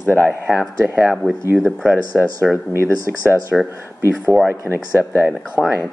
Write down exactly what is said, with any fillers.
that I have to have with you, the predecessor, me, the successor, before I can accept that in a client.